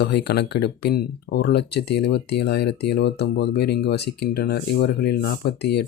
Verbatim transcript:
தொகை கணக்கெடுப்பின் ஒரு லட்சத்தி எழுபத்தி ஏழாயிரத்தி எழுபத்தொம்போது பேர் இங்கு வசிக்கின்றனர். இவர்களில் நாற்பத்தி எட்டு